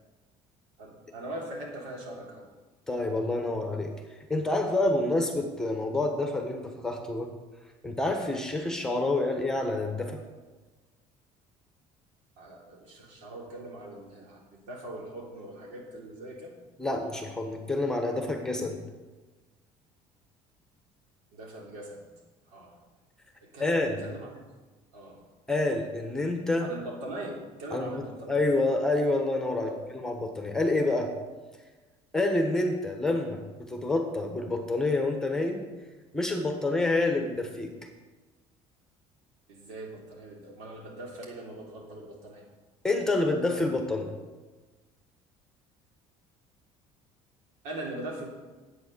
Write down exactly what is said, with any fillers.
انا واقف في حته فيها شركه اهو. طيب الله ينور عليك. انت عارف بقى بمناسبة موضوع الدفا اللي انت فتحته ده، انت عارف الشيخ الشعراوي قال ايه على الدفا؟ آه، الشيخ الشعراوي اتكلم عن ال- عن الدفا والحضن والحاجات اللي زي كده. لا مش الحضن، نتكلم على دفا الجسد. دفا الجسد. اه. اتكلم اتكلم قال عن اه قال ان انت عن البطانيه، اتكلم عن عن- البطانيه. ايوه ايوه الله ينور عليك، اتكلم على البطانية. قال ايه بقى؟ قال ان انت لما بتتغطى بالبطانية وانت نايم، مش البطانية هي اللي بتدفيك. ازاي البطانيه بتدفى؟ ما انا اللي بتدفى ليه لما بتغطى بالبطانيه؟ انت اللي بتدفي البطانية. انا اللي بدفي.